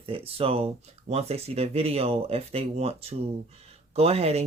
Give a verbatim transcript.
it. So once they see the video, if they want to go ahead and